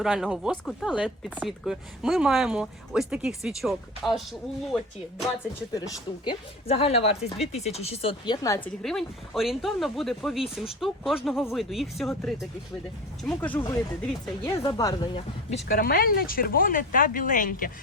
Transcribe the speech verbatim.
натурального воску та лед підсвіткою. Ми маємо ось таких свічок аж у лоті двадцять чотири штуки. Загальна вартість дві тисячі шістсот п'ятнадцять гривень. Орієнтовно буде по вісім штук кожного виду. Їх всього три таких види. Чому кажу види? Дивіться, є забарвлення. Більш карамельне, червоне та біленьке.